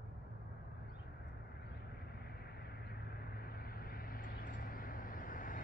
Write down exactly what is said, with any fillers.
(no speech)